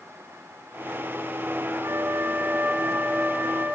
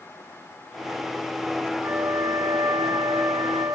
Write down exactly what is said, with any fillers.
(no speech)